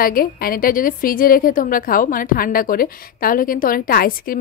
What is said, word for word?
লাগে। এন্ড এটা যদি ফ্রিজে রেখে তোমরা খাও মানে ঠান্ডা করে তাহলে কিন্তু অনেকটা আইসক্রিম